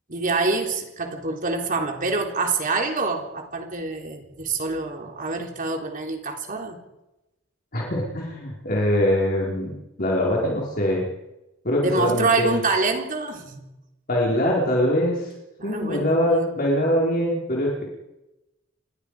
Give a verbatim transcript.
Y de ahí se catapultó la fama. Pero ¿hace algo? Aparte de, de solo haber estado con alguien casado. Eh, la verdad que no sé. Creo que ¿Demostró algún solamente talento? bailar, tal vez. Ah, Sí, bueno, bailaba, bien. bailaba bien, pero es que